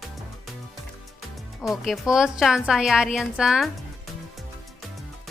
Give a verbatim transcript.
Okay, first chance आहे आर्यनचा.